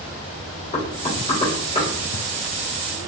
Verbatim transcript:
(no speech)